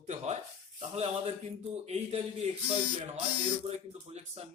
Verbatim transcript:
করতে হয়, তাহলে আমাদের কিন্তু এইটা যদি এক্স ওয়াই প্লেন হয়, এর উপরে কিন্তু প্রজেকশন